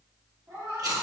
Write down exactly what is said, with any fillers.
(no speech)